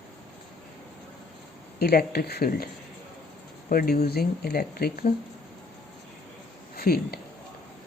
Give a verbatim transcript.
electric field, producing electric field.